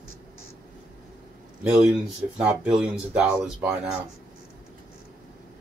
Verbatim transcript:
millions, if not billions of dollars by now.